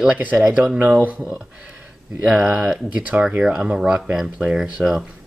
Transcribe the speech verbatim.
Like I said, I don't know uh, guitar here. I'm a Rock Band player, so